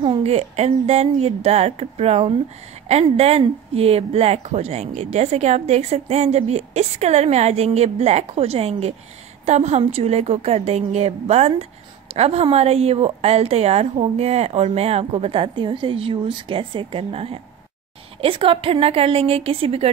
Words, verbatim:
होंगे and then ये dark brown and then ये ब्लैक हो जाएंगे। जैसे कि आप देख सकते हैं जब ये इस कलर में आ जाएंगे, ब्लैक हो जाएंगे, तब हम चूल्हे को कर देंगे बंद। अब हमारा ये वो ऑयल तैयार हो गया है और मैं आपको बताती हूँ उसे यूज़ कैसे करना है। इसको आप ठंडा कर लेंगे किसी भी